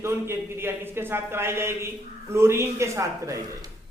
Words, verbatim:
Acetone की क्रिया किसके साथ कराई जाएगी? क्लोरीन के साथ कराई जाएगी।